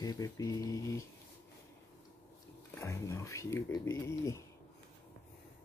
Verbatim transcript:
Hey baby, I love you baby.